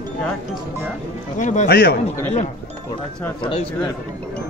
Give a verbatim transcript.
क्या किस क्या? अच्छा अच्छा